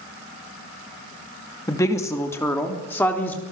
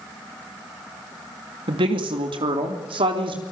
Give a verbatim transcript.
The biggest little turtle saw these